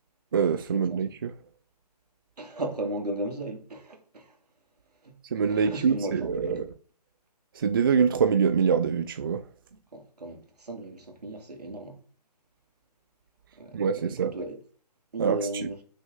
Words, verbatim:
Euh, Summon Like You. Après mon Gangnam Style. Summon Like Parce que You, moi c'est j'en euh, c'est deux virgule trois milliards, milliards de vues, tu vois. quand, quand cinq virgule cinq milliards, c'est énorme, hein. Ouais, Ouais, c'est ça. écoute, ouais. Alors que si tu, Euh,